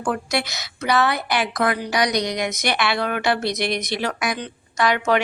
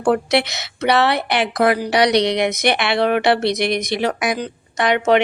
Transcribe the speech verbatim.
পড়তে প্রায় এক ঘন্টা লেগে গেছে, এগারোটা বেজে গেছিলো। অ্যান্ড তারপরে